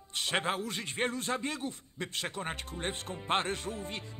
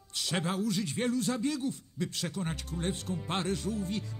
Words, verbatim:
Trzeba użyć wielu zabiegów, by przekonać królewską parę żółwi